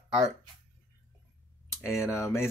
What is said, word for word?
All right. And uh, amazing.